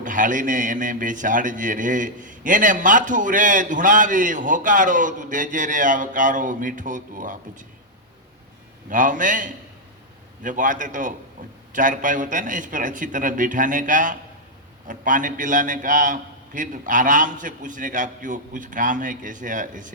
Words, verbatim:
ઢાળીને એને બેસાડજે રે, એને માથું રે ધૂણાવી હોકારો તું દેજે રે આવકારો મીઠો તું આપજે। गाँव में जब आते तो चारपाई होता है ना, इस पर अच्छी तरह बिठाने का और पानी पिलाने का, फिर आराम से पूछने का आप क्यों कुछ काम है कैसे ऐसे